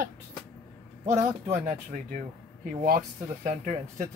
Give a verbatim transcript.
What else do I naturally do? He walks to the center and sits